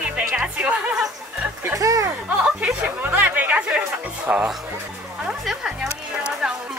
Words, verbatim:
比卡超啊！比卡，我屋企全部都係比卡超嘅粉絲。嚇！我諗小朋友嘅我就